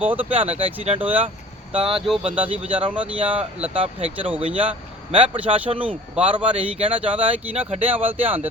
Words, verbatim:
ਬਹੁਤ ਭਿਆਨਕ ਐਕਸੀਡੈਂਟ ਹੋਇਆ ਤਾਂ ਜੋ ਬੰਦਾ ਸੀ ਵਿਚਾਰਾ ਉਹਨਾਂ ਦੀਆਂ ਲੱਤਾਂ ਫ੍ਰੈਕਚਰ ਹੋ ਗਈਆਂ। ਮੈਂ ਪ੍ਰਸ਼ਾਸਨ ਨੂੰ ਬਾਰ-ਬਾਰ ਇਹੀ ਕਹਿਣਾ ਚਾਹੁੰਦਾ ਹੈ ਕਿ ਇਹਨਾਂ ਖੱਡਿਆਂ ਵੱਲ ਧਿਆਨ